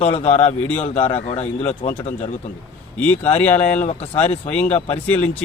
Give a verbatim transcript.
ఫోటోల ద్వారా వీడియోల ద్వారా కూడా ఇందులో చూపించడం జరుగుతుంది. ఈ కార్యాలయాలను ఒక్కసారి స్వయంగా పరిశీలించి